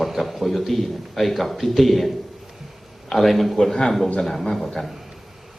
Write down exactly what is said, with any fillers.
กับโคโยตี้ไอ้กับพริตตี้เนี่ยอะไรมันควรห้ามลงสนามมากกว่ากัน